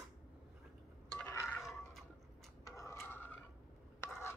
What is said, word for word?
(no speech)